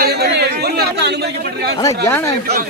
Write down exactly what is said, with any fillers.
அனுமதிக்கப்பட்டிருக்காங்க.